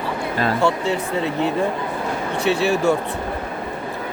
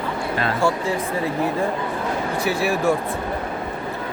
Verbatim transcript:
He. Tatlı esleri yedi, içeceği dört.